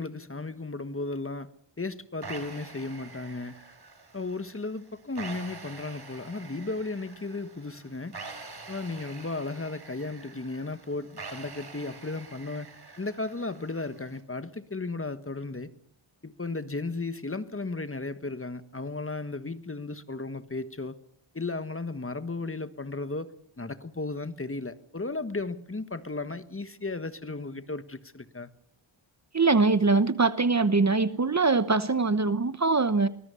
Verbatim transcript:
உங்களுக்கு சாமி கும்பிடும்போதெல்லாம் டேஸ்ட் பார்த்து எதுவுமே செய்ய மாட்டாங்க. ஒரு சிலது பக்கம் உண்மையாவே பண்ணுறாங்க போல். ஆனால் தீபாவளி அன்னைக்கு இது புதுசுங்க. ஆனால் நீங்கள் ரொம்ப அழகாக அதை கையாண்டுருக்கீங்க. ஏன்னா போ சண்டை கட்டி அப்படி தான் பண்ணுவேன். இந்த காலத்தில் அப்படி தான் இருக்காங்க. இப்போ அடுத்த கேள்வி கூட அதை தொடர்ந்து இப்போ இந்த ஜென்ஸீஸ் இளம் தலைமுறை நிறைய பேர் இருக்காங்க. அவங்களாம் இந்த வீட்டில் இருந்து சொல்கிறவங்க பேச்சோ இல்லை அவங்களாம் அந்த மரபு வழியில் பண்ணுறதோ நடக்க போகுதான்னு தெரியல. ஒருவேளை அப்படி அவங்க பின்பற்றலான்னா ஈஸியாக ஏதாச்சும் உங்ககிட்ட ஒரு ட்ரிக்ஸ் இருக்கா? இல்லங்க. இதுல வந்து பார்த்தீங்க அப்டின்னா, இப்போ உள்ள பசங்க வந்து ரொம்பங்க